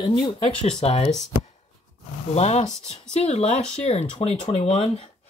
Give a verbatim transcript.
A new exercise last, it's either last year in twenty twenty-one